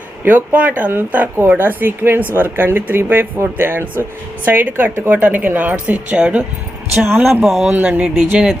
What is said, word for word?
Yoke part అంతా కూడా sequence work అండి. Three by fourth hands, side కట్టుకోవటానికి నాట్స్ ఇచ్చాడు. చాలా బాగుందండి డిజైన్ అయితే.